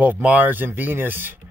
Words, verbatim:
both Mars and Venus